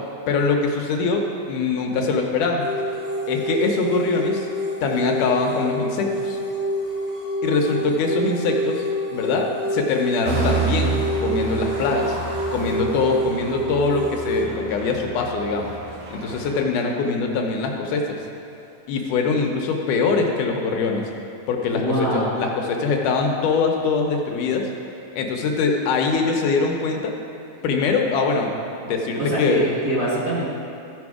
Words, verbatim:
Pero lo que sucedió nunca se lo esperaba. Es que esos gorriones también acababan con los insectos. Y resultó que esos insectos, ¿verdad?, se terminaron también comiendo las plagas, comiendo todo, comiendo todo lo que, se, lo que había a su paso, digamos. Entonces se terminaron comiendo también las cosechas. Y fueron incluso peores que los gorriones, porque las cosechas, wow. las cosechas estaban todas, todas destruidas. Entonces te, ahí ellos se dieron cuenta, primero, ah bueno, decirle o sea, que, que básicamente